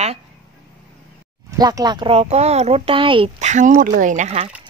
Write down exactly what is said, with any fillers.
หลักๆเราก็ลดได้ทั้งหมดเลยนะคะ